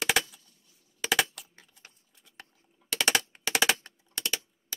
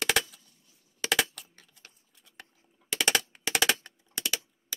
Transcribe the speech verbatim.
(no speech)